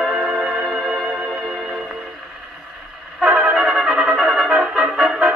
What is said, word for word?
(no speech)